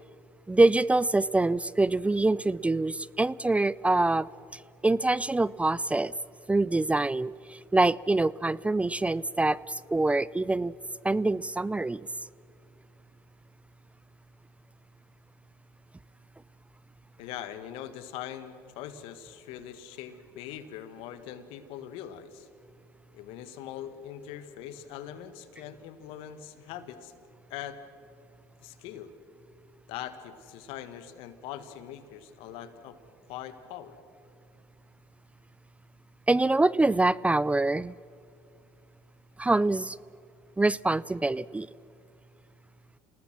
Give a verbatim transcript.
Digital systems could reintroduce inter uh, intentional pauses through design, like you know confirmation steps or even spending summaries. Yeah, and you know, design choices really shape behavior more than people realize. Even small interface elements can influence habits at scale. That gives designers and policymakers a lot of quiet power. And you know what? With that power comes responsibility.